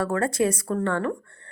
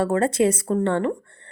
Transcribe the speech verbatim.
కూడా చేసుకున్నాను.